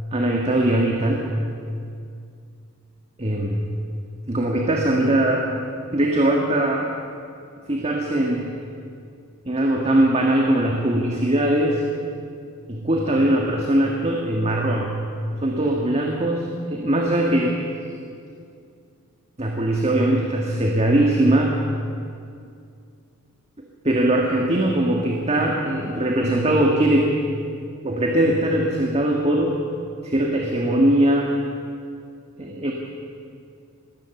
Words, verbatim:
han habitado y habitan. Eh, y como que está esa mirada, de hecho basta fijarse en, en algo tan banal como las publicidades y cuesta ver una persona no, eh, marrón, son todos blancos, eh, más allá de que la publicidad obviamente está sesgadísima, pero lo argentino como que está representado o quiere o pretende estar representado por cierta hegemonía eh,